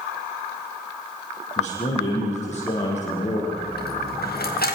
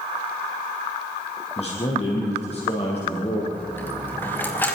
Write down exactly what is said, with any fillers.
Just winding is disguised in water.